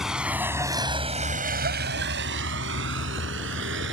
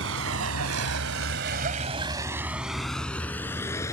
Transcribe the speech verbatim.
(no speech)